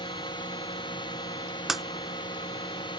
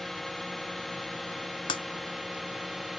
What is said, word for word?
(no speech)